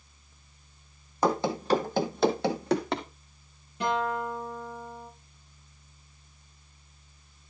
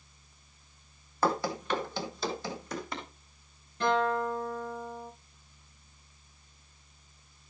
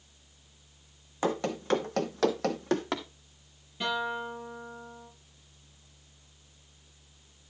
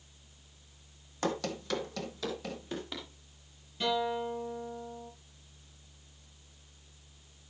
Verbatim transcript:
(no speech)